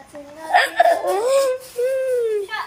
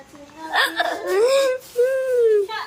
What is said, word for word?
(no speech)